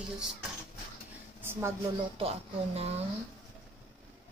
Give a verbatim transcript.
Magluluto ako ng